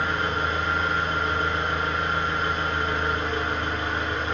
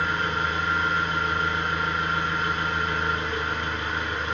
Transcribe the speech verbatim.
(no speech)